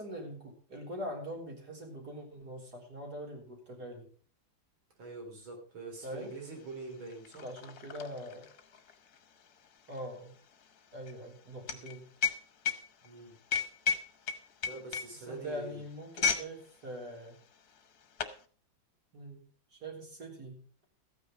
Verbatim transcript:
ان الجو- الجون عندهم بيتحسب بجون ونص عشان هو دوري البرتغالي. ايوه بالظبط، بس في فاهم. الانجليزي بجونين باين صح. فعشان كده اه، ايوه أيوة، نقطتين. مم. لا بس بس السنة انت يعني دي. ممكن شايف آه، مم، شايف السيتي